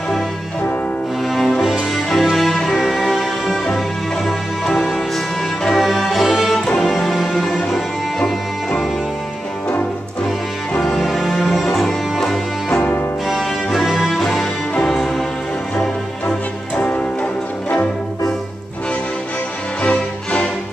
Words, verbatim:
(no speech)